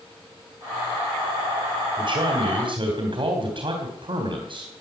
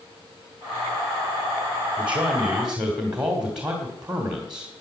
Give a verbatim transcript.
The Chinese has been called the type of permanence